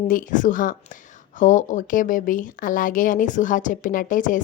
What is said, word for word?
సుహా. హో okay baby, అలాగే అని సుహా చెప్పినట్టే చేసి